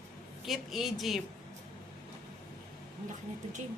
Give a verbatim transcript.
Keep Egypt. Ang laki nito, Jim.